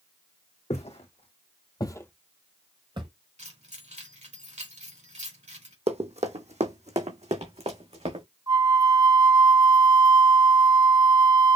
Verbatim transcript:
(no speech)